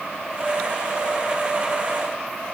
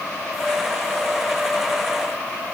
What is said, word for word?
(no speech)